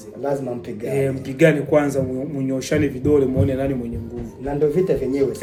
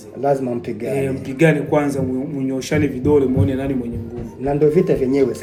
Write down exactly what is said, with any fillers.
lazima mpigane. E, mpigane kwanza, mnyoshane vidole muone nani mwenye nguvu. Na ndio vita vyenyewe.